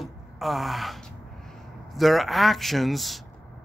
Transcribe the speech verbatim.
uh, their actions